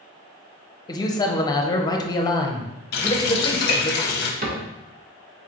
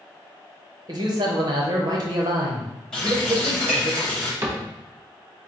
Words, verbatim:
If you settle a matter, write me a line. Give the priest a victory.